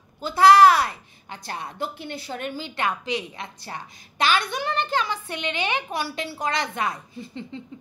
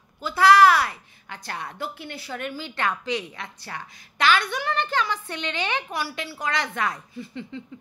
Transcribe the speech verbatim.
কোথায়? আচ্ছা দক্ষিণেশ্বরের মিট আপে। আচ্ছা তার জন্য নাকি আমার ছেলেরে কন্টেন্ট করা যায়।